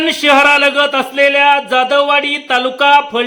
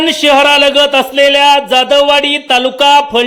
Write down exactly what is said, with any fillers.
शहरालगत असलेल्या जाधववाडी तालुका